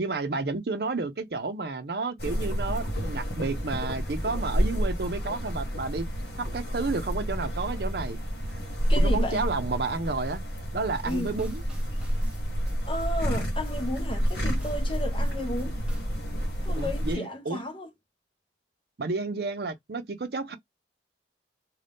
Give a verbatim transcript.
Nhưng mà bà vẫn chưa nói được cái chỗ mà nó kiểu như nó đặc biệt mà chỉ có mà ở dưới quê tôi mới có thôi. Bà bà đi khắp các thứ thì không có chỗ nào có cái chỗ này. Cái gì món cháo lòng mà bà ăn rồi á, đó là ăn ừ. với bún. Ờ, ăn với bún hả? Cái thì tôi chưa được ăn với bún. Tôi mới chỉ ăn Ủa? cháo thôi. Bà đi An Giang là nó chỉ có cháo